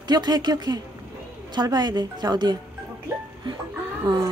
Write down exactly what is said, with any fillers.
기억해 기억해. 잘 봐야 돼. 자 어디야? 여기? 어.